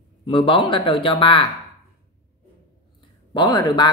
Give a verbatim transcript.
mười bốn ta trừ cho ba, bốn là trừ ba